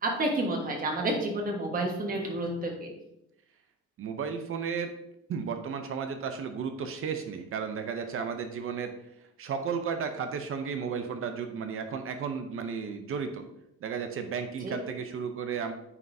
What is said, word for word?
আপনার কি মনে হয় যে আমাদের জীবনে মোবাইল ফোনের গুরুত্ব কি? মোবাইল ফোনের বর্তমান সমাজে তো আসলে গুরুত্ব শেষ নেই। কারণ দেখা যাচ্ছে আমাদের জীবনের সকল কয়টা খাতের সঙ্গেই মোবাইল ফোনটা জু মানে এখন এখন মানে জড়িত। দেখা যাচ্ছে ব্যাংকিং জি। খাত থেকে শুরু করে আম